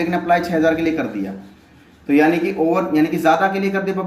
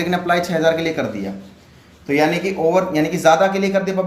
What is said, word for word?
लेकिन अप्लाई छः हज़ार के लिए कर दिया, तो यानी कि ओवर यानी कि ज़्यादा के लिए कर दिया